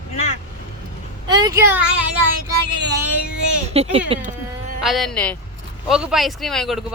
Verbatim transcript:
അതന്നെ ഓക്ക് ഇപ്പൊ ഐസ്ക്രീം വാങ്ങി കൊടുക്കും.